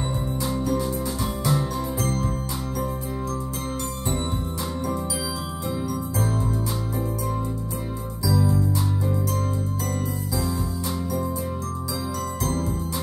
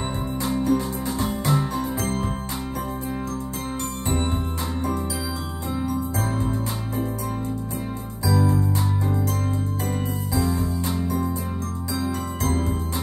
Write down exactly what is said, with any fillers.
(no speech)